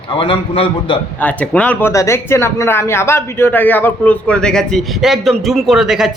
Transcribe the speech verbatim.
আমার নাম কুনাল পোদ্দার। আচ্ছা কুনাল পোদ্দার, দেখছেন আপনারা, আমি আবার ভিডিওটাকে আবার ক্লোজ করে দেখাচ্ছি, একদম জুম করে দেখাচ্ছি।